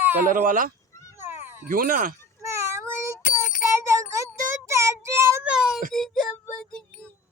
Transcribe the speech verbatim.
Colour वाला घेऊ ना.